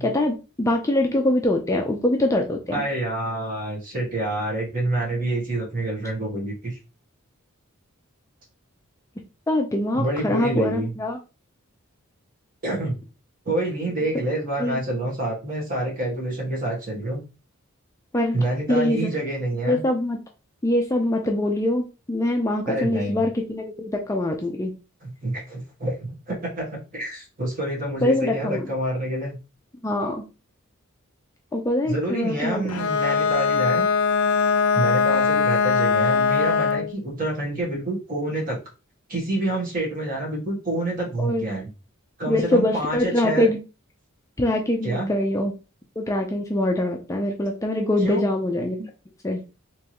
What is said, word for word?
कहता है बाकी लड़कियों को भी तो होते हैं, उनको भी तो दर्द होते हैं। अरे यार शिट यार, एक दिन मैंने भी यही चीज अपनी गर्लफ्रेंड को बोली थी। इतना दिमाग बड़ी बुरी खराब हुआ ना लगी। मेरा। कोई नहीं, देख ले, इस बार मैं चल रहा हूँ साथ में, सारे कैलकुलेशन के साथ चल रही हूँ। पर नैनीताल प्लीज, ही जगह नहीं है। ये सब मत ये सब मत बोलियो। मैं माँ अरे कसम इस नहीं। बार किसी ना किसी को धक्का मार दूंगी। उसको नहीं तो मुझे सही में सही है धक्का मार। धक्का मारने के लिए। हाँ। और पता है जरूरी नहीं क्या है क्या हम बोलते हैं। नैनीताल ही जाए, नैनीताल से भी बेहतर जगह है। मेरा मन है कि उत्तराखंड के बिल्कुल कोने तक, किसी भी हम स्टेट में जाना, बिल्कुल कोने तक घूम और के आए, कम मैं से कम सुबह पांच सुबह या छह। ट्रैकिंग ट्रैकिंग क्या? मत करियो। तो ट्रैकिंग से बहुत डर लगता है, मेरे को लगता है मेरे गोड्डे क्यों? जाम हो जाएंगे ट्रैकिंग से।